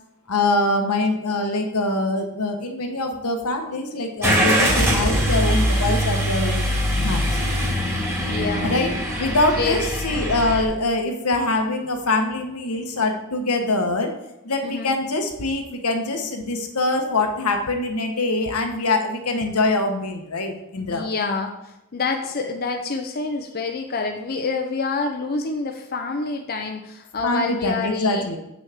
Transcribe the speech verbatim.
uh, my uh, like uh, uh, in many of the families, like uh, everybody has their own mobiles at their hands, Yeah. right? Without this, Yes. see, uh, uh, if we are having a family meals uh, together, then we Mm-hmm. can just speak, we can just discuss what happened in a day, and we are we can enjoy our meal, right, Indra? Yeah, that's that's you said is very correct. We uh, we are losing the family time uh, while Family we time, are eat. exactly.